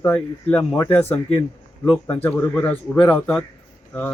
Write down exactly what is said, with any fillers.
इतल्या मोठ्या संख्येन लोक तांच्या बरोबर आज उबे रावतात.